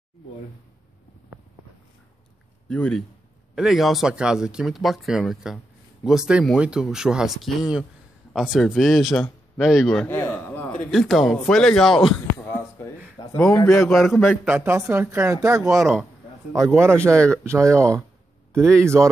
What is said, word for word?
Bora. Yuri, é legal a sua casa aqui, muito bacana, cara. Gostei muito, o churrasquinho, a cerveja, né, Igor? É, lá. Então, foi legal. Aí. Vamos ver agora como é que tá. Tá assando carne até agora, ó. Agora já é, já é, ó, três horas.